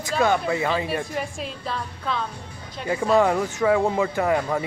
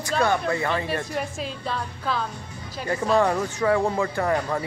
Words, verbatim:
Got behind it. U S A dot com. Check yeah, come out. On. Let's try it one more time, honey.